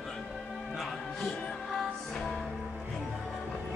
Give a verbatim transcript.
难过。